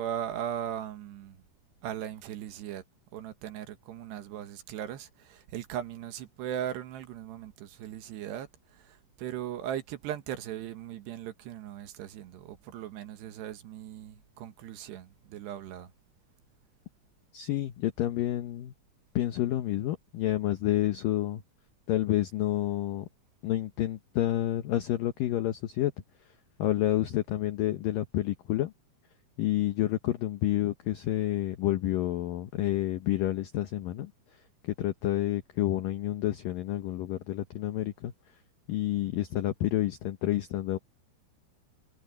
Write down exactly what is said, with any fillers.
a, a la infelicidad o no tener como unas bases claras. El camino sí puede dar en algunos momentos felicidad, pero hay que plantearse muy bien lo que uno está haciendo, o por lo menos esa es mi conclusión de lo hablado. Sí, yo también pienso lo mismo y además de eso, tal vez no, no intentar hacer lo que diga la sociedad. Habla usted también de, de la película y yo recordé un video que se volvió eh, viral esta semana que trata de que hubo una inundación en algún lugar de Latinoamérica y está la periodista entrevistando